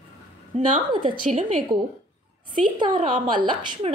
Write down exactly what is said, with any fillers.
Namada ಚಿಲುಮೆಗೂ Seetharama Lakshmana